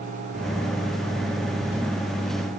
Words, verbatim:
(no speech)